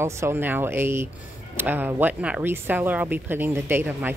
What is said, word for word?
Also now a uh, Whatnot reseller. I'll be putting the date of my